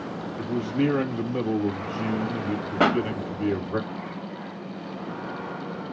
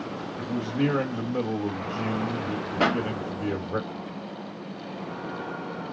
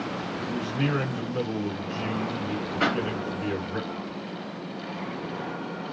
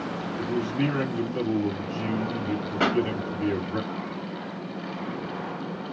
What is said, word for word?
It was nearing the middle of June, which was getting to be a record.